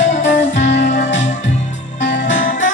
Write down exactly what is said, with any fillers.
(no speech)